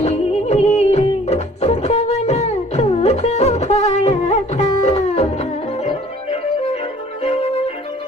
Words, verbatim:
(no speech)